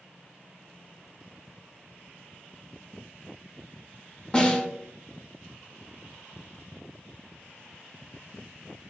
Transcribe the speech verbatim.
(no speech)